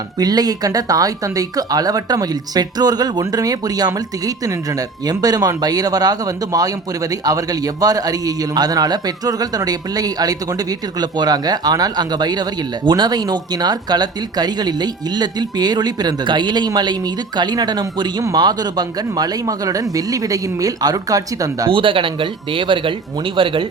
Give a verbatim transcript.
பிள்ளையை கண்ட தாய் தந்தைக்கு அளவற்ற மகிழ்ச்சி. பெற்றோர்கள் ஒன்றுமே புரியாமல் திகைத்து நின்றனர். எம்பெருமான் பைரவராக வந்து மாயம் புரிவதை அவர்கள் எவ்வாறு அறிய இயலும்? அதனால பெற்றோர்கள் தன்னுடைய பிள்ளையை அழைத்துக் கொண்டு வீட்டிற்குள்ள போறாங்க. ஆனால் அங்க பைரவர் இல்ல. உணவை நோக்கினார். களத்தில் கரிகள் இல்லை. இல்லத்தில் பேரொளி பிறந்தது. கைலை மலை மீது களிநடனம் புரியும் மாதொரு பங்கன் மலைமகளுடன் வெள்ளி விடையின் மேல் அருட்காட்சி தந்தார். பூதகணங்கள், தேவர்கள், முனிவர்கள்,